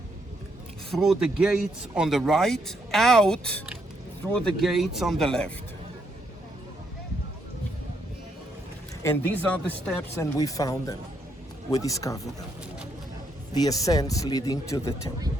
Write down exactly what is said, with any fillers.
through the gates on the right, out through the gates on the left. And these are the steps, and we found them. We discovered them. The ascents leading to the temple.